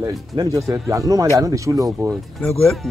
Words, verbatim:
Let me just help you. Normally, I know the show love, but no, go help me.